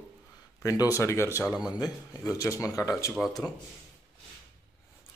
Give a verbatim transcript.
Pent house అడిగారు చాలామంది. ఇది వచ్చేసి మనకు అటాచ్ బాత్రూమ్.